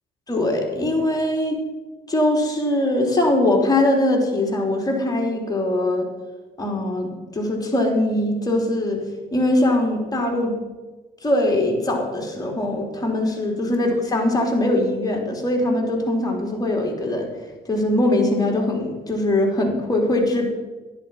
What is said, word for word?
对，因为就是像我拍的那个题材，我是拍一个，嗯，就是村医，就是因为像大陆最早的时候，他们是就是那种乡下是没有医院的，所以他们就通常不是会有一个人，就是莫名其妙就很就是很会会治